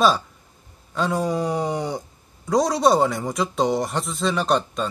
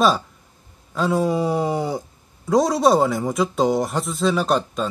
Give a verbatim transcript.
まあ、あのー、ロールバーはね、もうちょっと外せなかったん